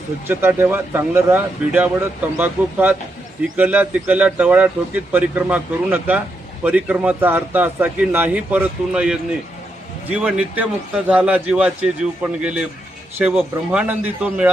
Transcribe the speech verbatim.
स्वच्छता ठेवा, चांगलं राहा, बिड्यावड तंबाखू खात इकडल्या तिकडल्या टवाळ्या ठोकीत परिक्रमा करू नका। परिक्रमाचा अर्थ असा की नाही परतून येणे। जीव नित्यमुक्त झाला, जीवाचे जीव पण गेले, शेव ब्रह्मानंदी तो मिळाला।